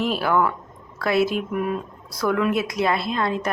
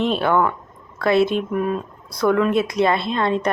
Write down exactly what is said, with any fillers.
कैरी सोलून घेतली आहे आणि त्या